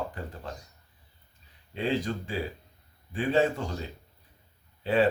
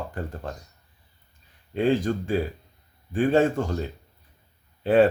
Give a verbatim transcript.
ফেলতে পারে। এই যুদ্ধে দীর্ঘায়িত হলে এর